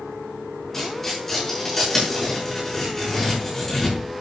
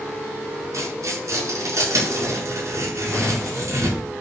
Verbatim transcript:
(no speech)